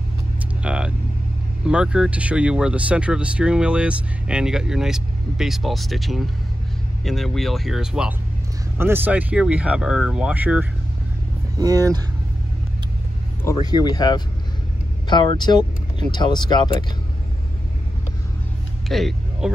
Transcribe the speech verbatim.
uh, marker to show you where the center of the steering wheel is, and you got your nice baseball stitching in the wheel here as well. On this side here we have our washer, and over here we have power tilt and telescopic. Okay, over